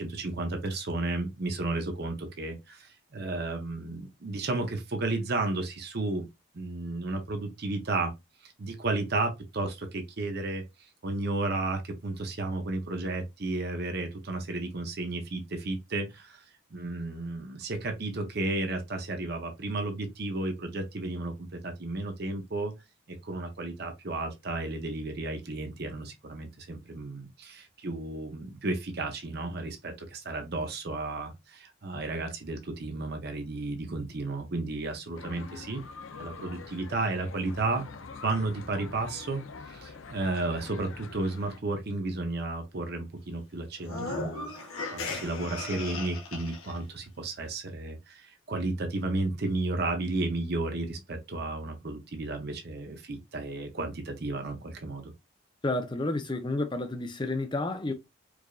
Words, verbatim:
centocinquanta persone, mi sono reso conto che, ehm, diciamo che focalizzandosi su, mhmm, una produttività di qualità, piuttosto che chiedere ogni ora a che punto siamo con i progetti e avere tutta una serie di consegne fitte, fitte, mhmm, si è capito che in realtà si arrivava prima all'obiettivo, i progetti venivano completati in meno tempo e con una qualità più alta e le delivery ai clienti erano sicuramente sempre, mhmm, più più efficaci, no, rispetto che stare addosso a ai ragazzi del tuo team magari di di continuo. Quindi assolutamente sì, la produttività e la qualità vanno di pari passo, ehm, soprattutto in smart working bisogna porre un pochino più l'accento su quanto si lavora sereni e quindi quanto si possa essere qualitativamente migliorabili e migliori rispetto a una produttività invece fitta e quantitativa, no, in qualche modo. Certo, allora visto che comunque hai parlato di serenità, io